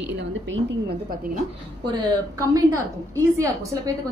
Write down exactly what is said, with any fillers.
இல்ல வந்து பெயிண்டிங் வந்து பாத்தீங்கன்னா ஒரு கமெண்டா இருக்கும், ஈஸியா இருக்கும். சில பேருக்கு